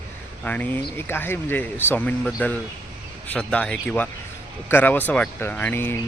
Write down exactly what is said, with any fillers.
आणि एक आहे म्हणजे स्वामींबद्दल श्रद्धा आहे किंवा करावंसं वाटतं आणि